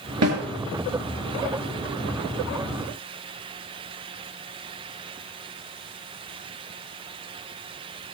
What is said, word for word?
(no speech)